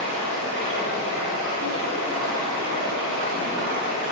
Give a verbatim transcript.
(no speech)